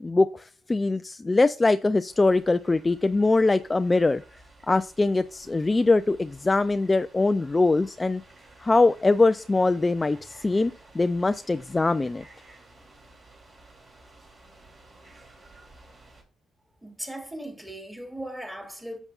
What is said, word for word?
book feels less like a historical critique and more like a mirror, asking its reader to examine their own roles, and however small they might seem, they must examine it. Definitely, you are absolutely